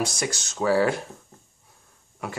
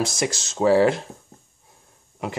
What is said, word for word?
six squared. Okay.